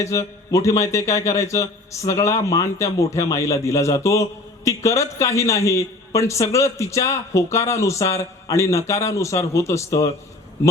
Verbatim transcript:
मोठी माहिती काय करायचं, सगळा मान त्या मोठ्या माईला दिला जातो. ती करत काही नाही, पण सगळं तिच्या होकारानुसार आणि नकारानुसार होत असतं.